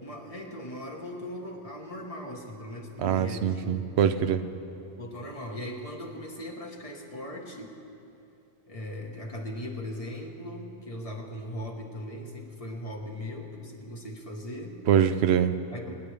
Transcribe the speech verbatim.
Uma, é, então, uma hora voltou ao normal, assim, pelo menos pra Ah, sim, mulher, sim. Pode crer. voltou ao normal. E aí, quando eu comecei a praticar esporte, é, academia, por exemplo, que eu usava como hobby também, sempre foi um hobby meu, que eu sempre gostei de fazer. Pode crer. Aí